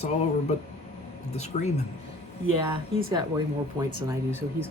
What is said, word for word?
all over but the screaming. Yeah, he's got way more points than I do, so he's